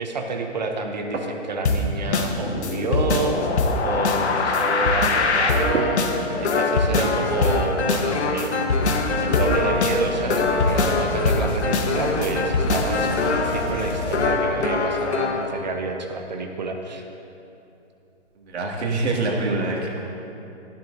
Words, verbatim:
Esa película también dicen que la niña o murió o se entonces era como doble de miedo, o sea, que tener la película, pues estaba diciendo la historia que quería pasar la gente que había hecho la película. Verás que es la primera vez que